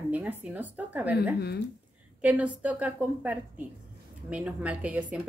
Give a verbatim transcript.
También así nos toca, ¿verdad? Uh-huh. Que nos toca compartir. Menos mal que yo siempre